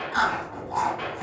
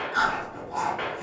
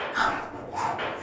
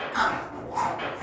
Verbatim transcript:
(no speech)